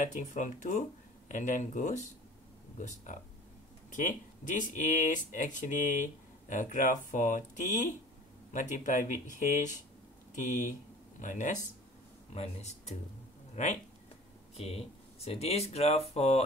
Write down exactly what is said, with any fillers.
starting from two and then goes goes up. Okay, this is actually a graph for t multiplied with h, t minus minus two, right? Okay, so this graph for